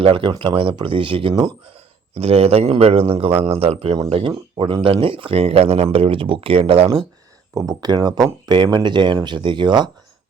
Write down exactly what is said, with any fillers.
എല്ലാവർക്കും ഇഷ്ടമായെന്ന് പ്രതീക്ഷിക്കുന്നു. ഇതിലേതെങ്കിലും ബെഡ്റൂം നിങ്ങൾക്ക് വാങ്ങാൻ താല്പര്യമുണ്ടെങ്കിൽ ഉടൻ തന്നെ സ്ക്രീനിൽ കാണുന്ന നമ്പറിൽ വിളിച്ച് ബുക്ക് ചെയ്യേണ്ടതാണ്. അപ്പോൾ ബുക്ക് ചെയ്യുന്നപ്പം പേയ്മെൻറ്റ് ചെയ്യാനും ശ്രദ്ധിക്കുക.